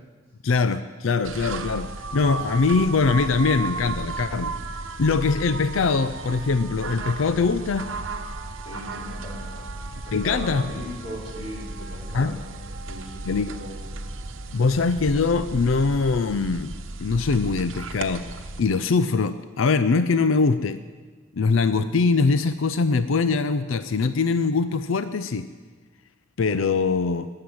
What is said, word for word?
Claro, claro, claro, claro. No, a mí, bueno, a mí también me encanta la carne. Lo que es el pescado, por ejemplo, ¿el pescado te gusta? ¿Te encanta? ¿Ah? Qué rico. Vos sabés que yo no, no soy muy del pescado y lo sufro. A ver, no es que no me guste. Los langostinos y esas cosas me pueden llegar a gustar. Si no tienen un gusto fuerte, sí. Pero